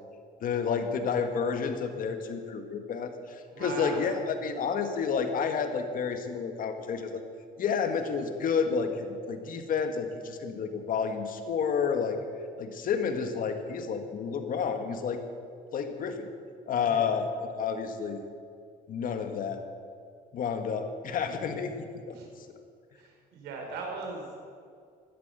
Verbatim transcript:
the like the diversions of their two career paths. Because like, yeah, I mean, honestly, like I had like very similar conversations. Like, yeah, Mitchell is good, but like can he play defense? Like he's just gonna be like a volume scorer. Like like Simmons is like he's like LeBron. He's like Blake Griffin. Uh, and obviously, none of that wound up happening. You know, so. Yeah, that was